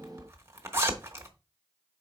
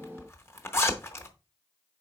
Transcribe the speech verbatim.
(no speech)